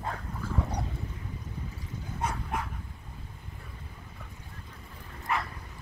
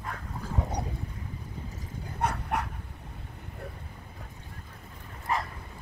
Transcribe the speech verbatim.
(no speech)